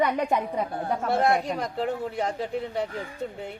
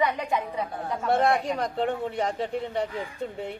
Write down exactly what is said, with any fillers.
നല്ല ചരിത്രമൊക്കെ മക്കളും കൂടി ചാക്കട്ടിൽ ഉണ്ടാക്കി എടുത്തുണ്ട്